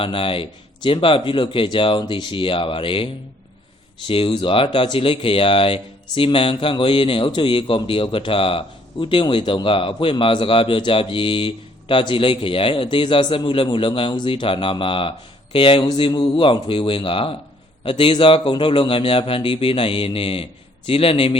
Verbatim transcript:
၌ကျင်းပပြုလုပ်ခဲ့ကြောင်းသိရှိရပါတယ်။ရှေးဦးစွာတာချီလိတ်ခရိုင်စီမံခန့်ခွဲရေးနှင့်အုပ်ချုပ်ရေးကော်မတီဥက္ကဋ္ဌဦးတင့်ဝေတုံကအဖွင့်မှာစကားပြောကြားပြီးတာချီလိတ်ခရိုင်အသေးစားစက်မှုလက်မှုလုပ်ငန်းဦးစီးဌာနမှခရိုင်ဦးစီးမှုဦးအောင်ထွေးဝင်းကအသေးစားကုန်ထုတ်လုပ်ငန်းများဖန်တီးပေးနိုင်ရေးနှင့်ကြီးလက်နေ